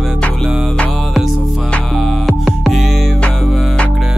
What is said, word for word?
de tu lado del sofá.